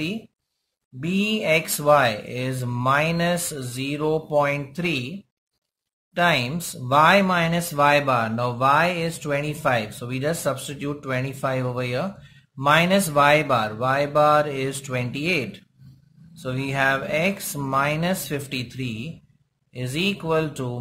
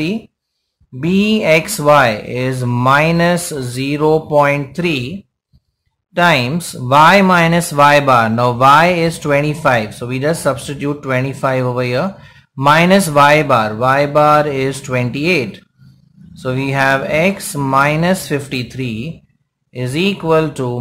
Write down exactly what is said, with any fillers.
b x y is minus zero point three times y minus y bar. Now y is twenty-five, so we just substitute twenty-five over here, minus y bar. Y bar is twenty-eight, so we have x minus fifty-three is equal to